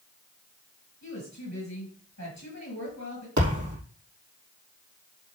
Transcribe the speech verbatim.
He was too busy, had too many worthwhile things.